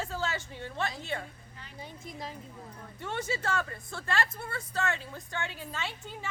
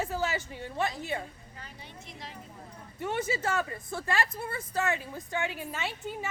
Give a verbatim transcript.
Незалежною. In what year? nineteen ninety-one. Дуже добре. So that's where we're starting. We're starting in nineteen ninety-one.